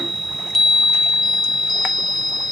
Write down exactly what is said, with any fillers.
(no speech)